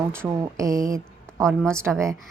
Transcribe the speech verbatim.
છું એ ઓલમોસ્ટ હવે